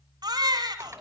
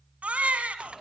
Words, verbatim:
(no speech)